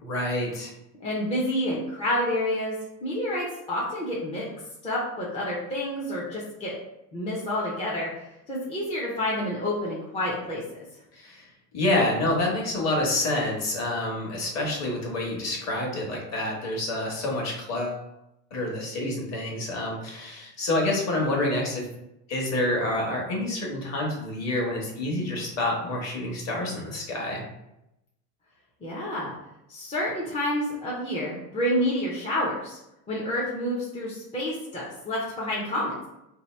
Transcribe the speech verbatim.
Right. In busy and crowded areas, meteorites often get mixed up with other things or just get missed altogether, so it's easier to find them in open and quiet places. Yeah, no, that makes a lot of sense, um, especially with the way you described it like that. There's uh, so much clutter in the cities and things. Um, so I guess what I'm wondering next, if is there uh, are any certain times of the year when it's easier to spot more shooting stars in the sky? Yeah. Certain times of year bring meteor showers when Earth moves through space dust left behind comets.